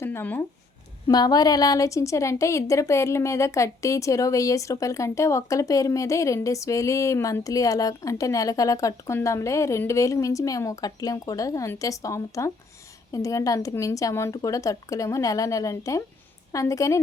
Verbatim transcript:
చెప్తున్నాము. మా వారు ఎలా ఆలోచించారంటే ఇద్దరు పేర్ల మీద కట్టి చెరో వెయ్యేసి రూపాయల కంటే ఒక్కరి పేరు మీదే రెండేసి వేలు మంత్లీ అలా అంటే నెలకు అలా కట్టుకుందాంలే, రెండు వేలకు మించి మేము కట్టలేము కూడా, అంతే స్తోమత, ఎందుకంటే అంతకు మించి అమౌంట్ కూడా తట్టుకోలేము నెల నెల అంటే. అందుకని